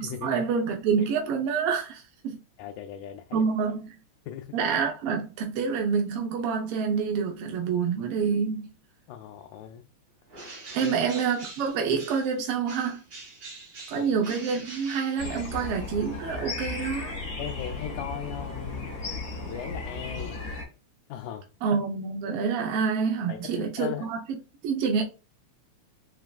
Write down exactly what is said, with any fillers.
Sao lại luôn cả tiền kiếp luôn đó. Trời, trời, trời, trời, đã vậy. Ờ, đã mà thật tiếc là mình không có bon chen đi được, thật là buồn quá đi. Ờ, Em mà em ờ, có vẻ ít coi game show ha, có nhiều cái game cũng hay lắm, em coi giải trí rất là ok đó. em thì em hay coi, ơ, Người ấy là ai. Ờ, Ồ, người ấy là ai hả, tại chị lại chưa ơ, coi cái chương trình ấy.